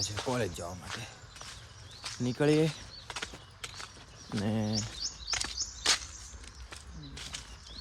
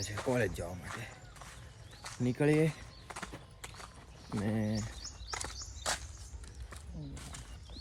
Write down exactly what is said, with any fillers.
છે કોલેજ જવા માટે નીકળીએ ને